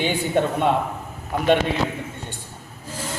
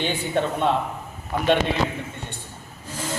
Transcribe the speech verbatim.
AC తరఫున అందరికీ విజ్ఞప్తి చేస్తున్నాను.